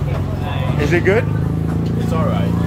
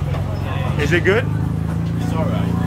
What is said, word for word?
Is it good? It's alright.